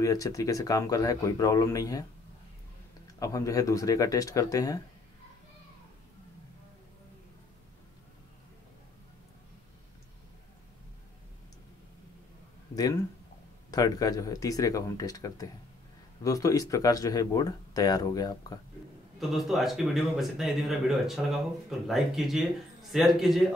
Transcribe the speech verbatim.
भी अच्छे तरीके से काम कर रहा है, कोई प्रॉब्लम नहीं है। अब हम जो है दूसरे का टेस्ट करते हैं। देन थर्ड का जो है तीसरे का हम टेस्ट करते हैं। दोस्तों इस प्रकार से जो है बोर्ड तैयार हो गया आपका। तो दोस्तों आज के वीडियो में बस इतना। यदि मेरा वीडियो अच्छा लगा हो तो लाइक कीजिए, शेयर कीजिए।